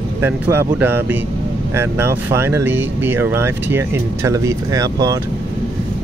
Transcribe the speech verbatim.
then to Abu Dhabi, and now finally we arrived here in Tel Aviv airport.